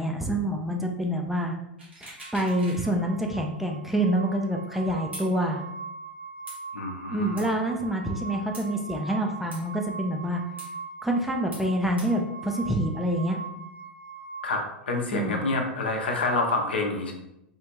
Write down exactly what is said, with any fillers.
เนี่ยสมองมันจะเป็นแบบว่าไปส่วนนั้นจะแข็งแกร่งขึ้นแล้วมันก็จะแบบขยายตัวเวลานั่งสมาธิใช่ไหมเขาจะมีเสียงให้เราฟังมันก็จะเป็นแบบว่าค่อนข้างแบบไปทางที่แบบโพสิทีฟอะไรอย่างเงี้ยครับเป็นเสียงเงียบๆอะไรคล้ายๆเราฟังเพลงอย่างนี้